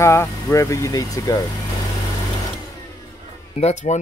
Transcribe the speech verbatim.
car wherever you need to go. And that's one